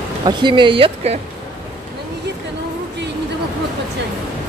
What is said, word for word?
А химия едкая? Она не едкая, но в руки не дала плод подтягивать.